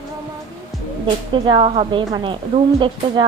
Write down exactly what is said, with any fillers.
দেখতে যাওয়া হবে, মানে রুম দেখতে যাওয়া